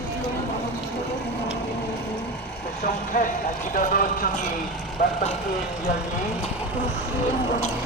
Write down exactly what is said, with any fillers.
Songket lagi dodol cungi, bat pentin jadi.